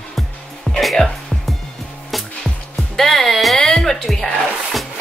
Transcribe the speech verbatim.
There we go. Then, what do we have?